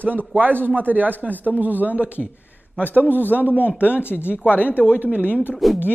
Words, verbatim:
mostrando quais os materiais que nós estamos usando aqui. Nós estamos usando um montante de quarenta e oito milímetros e guia